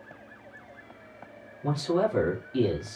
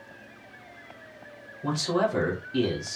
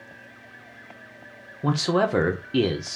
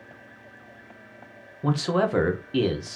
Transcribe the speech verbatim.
Whatsoever is